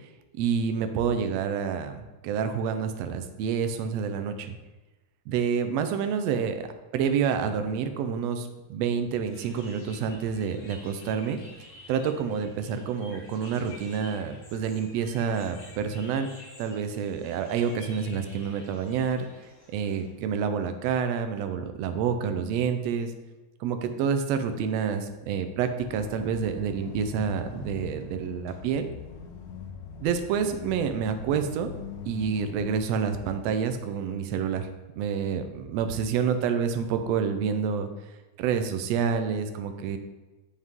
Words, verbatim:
y me puedo llegar a quedar jugando hasta las diez, once de la noche. De más o menos de previo a, a dormir, como unos veinte, veinticinco minutos antes de, de acostarme, trato como de empezar como con una rutina pues de limpieza personal. Tal vez eh, ha- hay ocasiones en las que me meto a bañar, eh, que me lavo la cara, me lavo lo- la boca, los dientes, como que todas estas rutinas eh, prácticas tal vez de, de limpieza de, de la piel. Después me, me acuesto y regreso a las pantallas con mi celular. Me, me obsesiono tal vez un poco el viendo redes sociales, como que